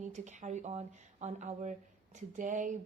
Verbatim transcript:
need to carry on on our today